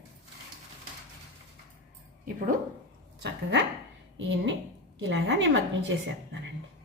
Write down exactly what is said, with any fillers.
ఇప్పుడు చక్కగా ఇవన్నీ ఇలాగా నేను మగ్గం చేసేస్తున్నానండి.